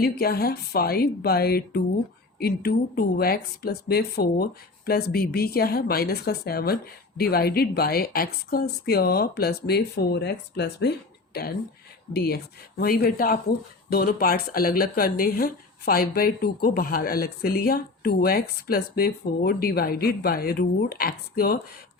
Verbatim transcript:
Value क्या है five by two into two x plus में फोर प्लस बी बी क्या है माइनस का सेवन डिवाइडेड बाय एक्स का स्क्वायर प्लस में फोर एक्स प्लस में टेन डी एक्स। वहीं बेटा आपको दोनों पार्ट्स अलग अलग करने हैं। फाइव बाई टू को बाहर अलग से लिया, टू एक्स प्लस में four divided by root x square